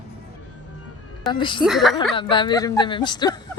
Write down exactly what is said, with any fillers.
Ben beş yüz lira vermem, ben veririm dememiştim.